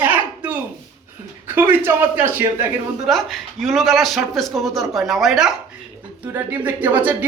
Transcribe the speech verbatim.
একদম খুবই চমৎকার শেপ। দেখেন বন্ধুরা, ইয়েলো কালার শর্ট ফেস কবুতর কয় না ভাইরা, দুটা ডিম দেখতে পাচ্ছেন।